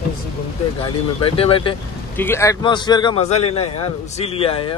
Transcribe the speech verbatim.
ऐसे घूमते गाड़ी में बैठे बैठे, क्योंकि एटमॉस्फेयर का मजा लेना है यार, उसी लिए आए हैं।